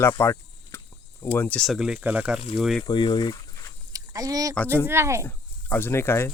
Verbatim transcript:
part वनचे सगळे कलाकार यो एक यो एक अजून एक अजून अजून एक आहे